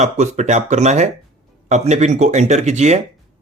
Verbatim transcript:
आपको उस पर टैप करना है, अपने पिन को एंटर कीजिए